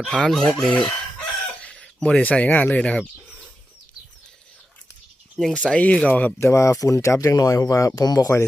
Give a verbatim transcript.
ฐานหกนี่โมได้ใส่งานเลยนะครับยังใส่เก่าครับแต่ว่าฝุ่นจับจังน้อยเพราะว่าผมบ่ค่อยได้